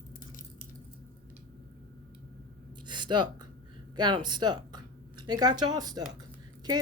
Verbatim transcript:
Stuck. Got them stuck. And got y'all stuck.